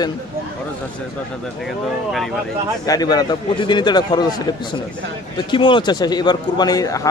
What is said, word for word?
গাড়ি ভাড়া তো প্রতিদিনই তো এটা খরচ আছে পিছনে। তো কি মনে হচ্ছে এবার কুরবানি